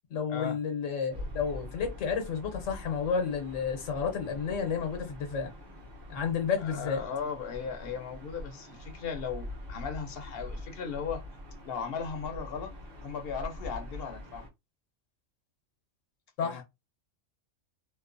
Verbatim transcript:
لو اه. ال- ال- لو فليك عرف يظبطها صح، موضوع ال- ال- الثغرات الامنيه اللي هي موجوده في الدفاع عند الباك بالذات. اه هي هي موجودة، بس الفكرة لو عملها صح أوي، الفكرة اللي هو لو عملها مرة غلط هما بيعرفوا يعدلوا على دفاعهم. صح. فاهم؟